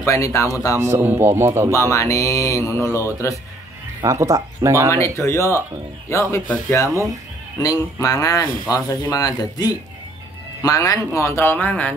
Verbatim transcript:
Peni tamu-tamu. Seumpama to. Umpamane ngono lho. Terus aku tak neng umpamane Joyo. Yo kowe bagiamu ning mangan, konsumsi mangan. Jadi mangan ngontrol mangan.